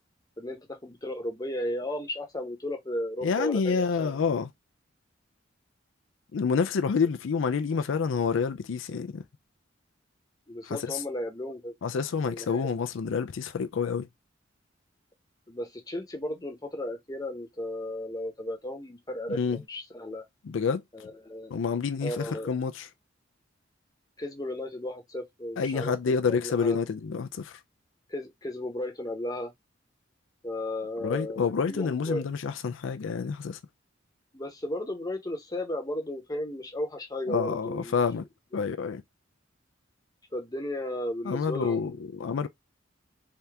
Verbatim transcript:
إن أنت تاخد بطولة أوروبية هي آه مش أحسن بطولة في أوروبا ولا يعني تاني أحسن بطولة. اه المنافس الوحيد اللي فيهم عليه القيمة فعلا هو ريال بيتيس يعني. بالظبط هم حاسس اللي هيقابلوهم كده. حاسسهم في النهائي. هيكسبوهم اصلا، ريال بيتيس فريق قوي قوي. بس تشيلسي برضو الفترة الأخيرة أنت لو تابعتهم فرقة راكبة امم مش سهلة. بجد آه. هم عاملين ايه في اخر آه، كام ماتش؟ كسبوا اليونايتد واحد صفر ومش اي حد عارف يقدر يكسب قبلها. اليونايتد واحد صفر. كس- كسبوا برايتون قبلها. ف برايت هو برايتون ترتيبهم الموسم ده كويس. مش احسن حاجة يعني حاسسها. بس برضو برايتون السابع برضو فاهم مش أوحش حاجة برضو. اه فاهمك. ايوه ايوه. فالدنيا بالنسبة عملوا لهم. عملوا